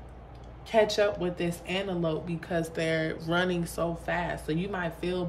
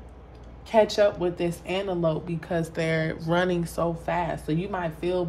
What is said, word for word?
catch up with this antelope because they're running so fast. So you might feel